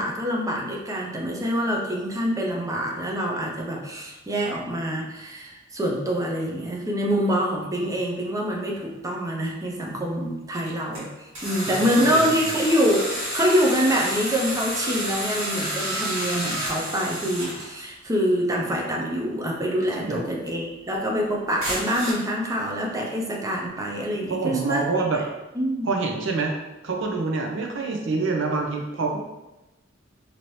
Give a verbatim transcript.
ก็ลำบากด้วยกันแต่ไม่ใช่ว่าเราทิ้งท่านไปลำบากแล้วเราอาจจะแบบแยกออกมาส่วนตัวอะไรอย่างเงี้ยคือในมุมมองของปิงเองปิงว่ามันไม่ถูกต้องนะในสังคมไทยเราแต่เมืองนอกที่เขาอยู่เขาอยู่กันแบบนี้จนเขาชินแล้วมันเหมือนเป็นธรรมเนียมของเขาไปคือคือต่างฝ่ายต่างอยู่ไปดูแลตัวกันเองแล้วก็ไปพบปะกันบ้างเป็นครั้งคราวแล้วแต่เทศกาลไปอะไรอย่างเงี้ยคริสต์มาสเพราะว่าแบบพอเห็นใช่ไหมเขาก็ดูเนี่ยไม่ค่อยซีเรียสแล้วบางทีพอ